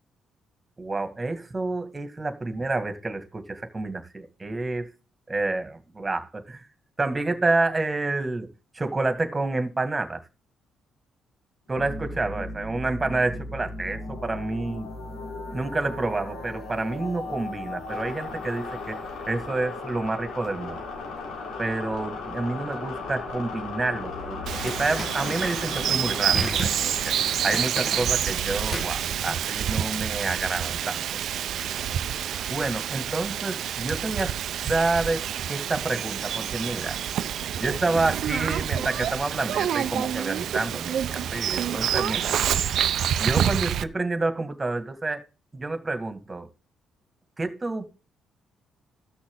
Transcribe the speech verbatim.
Wow, eso es la primera vez que lo escucho, esa combinación. Es, eh, guau. También está el chocolate con empanadas. ¿Tú lo has escuchado esa? Una empanada de chocolate. Eso para mí, nunca lo he probado, pero para mí no combina. Pero hay gente que dice que eso es lo más rico del mundo. Pero a mí no me gusta combinarlo. Quizás a mí me dicen que soy muy raro, no sé, porque hay muchas cosas que yo, wow, así no me agradan tanto. Bueno, entonces yo te voy a dar esta pregunta, porque mira, yo estaba aquí mientras que estamos hablando, yo estoy como que organizándome, y así, entonces mira, yo cuando estoy prendiendo la computadora, entonces yo me pregunto, ¿qué tú